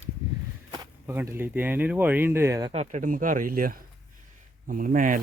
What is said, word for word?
അപ്പോൾ കണ്ടില്ലേ, ഇതിനൊരു വഴിയുണ്ട്, ഏതാ കറക്റ്റായിട്ട് നമുക്ക് അറിയില്ല. നമ്മൾ മേലെ